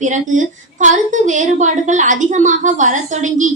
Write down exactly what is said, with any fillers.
பிறகு கருத்து வேறுபாடுகள் அதிகமாக வரத் தொடங்கி